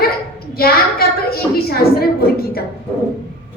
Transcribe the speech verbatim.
ज्ञान का तो एक ही शास्त्र है, वो गीता।